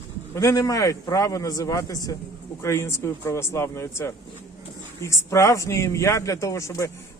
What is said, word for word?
Вони не мають права називатися Українською православною церквою. Їх справжнє ім'я для того, щоб